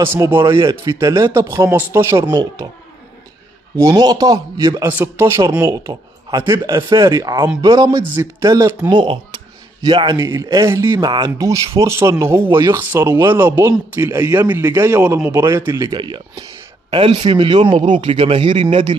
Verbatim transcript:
خمس مباريات في تلاتة بخمستاشر نقطة، ونقطة يبقى ستاشر نقطة، هتبقى فارق عن بيراميدز بتلات نقط. يعني الاهلي ما عندوش فرصة ان هو يخسر ولا بونت الايام اللي جاية ولا المباريات اللي جاية. الف مليون مبروك لجماهير النادي